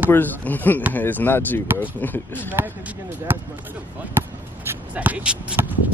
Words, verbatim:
It's not you, bro. He's mad because he's getting his ass busted. Is that eight?